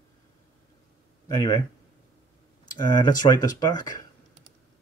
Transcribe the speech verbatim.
Anyway, uh, let's write this back.